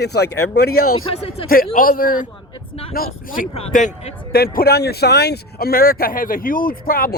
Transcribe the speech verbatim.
it's like everybody else. Because it's a huge other, problem. It's not no, just one see, problem. Then, it's then put on your signs, America has a huge problem.